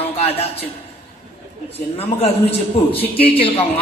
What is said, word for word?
നമുക്കത് చెప్పు. നമുക്ക് അത് చెప్పు. సిక్కి చిలకమ్మ